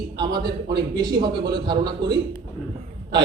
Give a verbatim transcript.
আমাদের অনেক বেশি হবে বলে ধারণা করি।